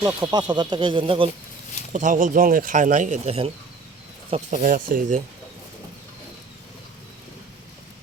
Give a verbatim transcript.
লক্ষ পাঁচ হাজার টাকা এই যে দেখুন কোথাও বল জঙে খায় নাই, এই দেখেন চকচকে আছে এই যে।